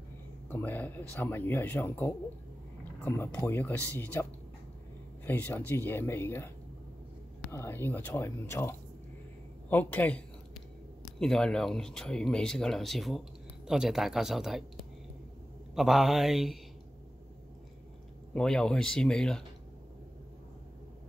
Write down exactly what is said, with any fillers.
咁啊三文魚係上高，咁啊配一個豉汁，非常之惹味嘅。啊，呢個菜唔錯。OK， 呢度係梁徐美食嘅梁師傅，多謝大家收睇，拜拜。我又去試味啦。